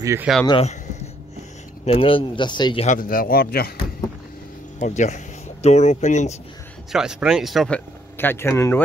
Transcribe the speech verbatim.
your camera, and then on this side you have the larger of your door openings. It's got a spring to stop it catching in the wind.